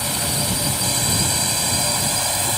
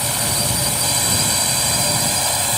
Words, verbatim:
(no speech)